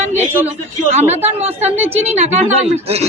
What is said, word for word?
আমরা তো আর মস্তানদের চিনি না, কারণ